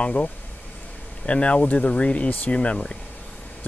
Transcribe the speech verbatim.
dongle. And now we'll do the read E C U memory.